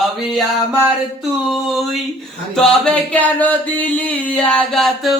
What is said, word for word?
আমি আমার তুই তবে কেন দিলি আঘাত